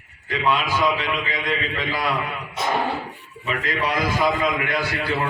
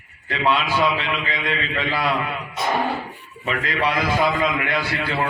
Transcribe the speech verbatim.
ਤੇ ਮਾਨ ਸਾਹਿਬ ਮੈਨੂੰ ਕਹਿੰਦੇ ਵੀ ਪਹਿਲਾਂ ਵੱਡੇ ਬਾਦਲ ਸਾਹਿਬ ਨਾਲ ਲੜਿਆ ਸੀ ਤੇ ਹੁਣ